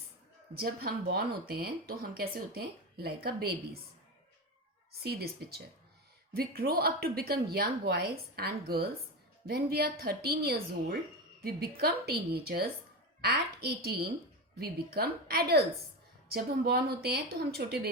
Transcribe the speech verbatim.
जब हम बॉर्न होते हैं तो हम कैसे होते हैं? Like a babies. See this picture. We grow up to become young boys and girls. When we are thirteen years old, we become teenagers. At eighteen, we become adults. जब हम बॉर्न होते हैं तो हम छोटे